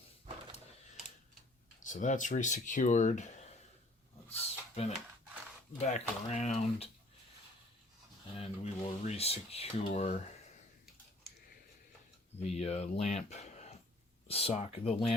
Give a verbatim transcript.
So that's resecured. Let's spin it back around and we will resecure the uh, lamp socket, the lamp